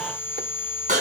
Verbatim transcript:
(no speech)